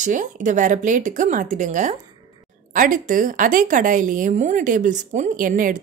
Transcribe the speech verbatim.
இதை வேறு பிளேட்டுக்கு மாற்றிடுங்க. அடுத்து அதே கடாயிலேயே மூணு டேபிள் ஸ்பூன் எண்ணெய் எடுத்து